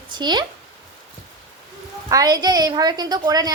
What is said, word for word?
আর এই যে এইভাবে কিন্তু করে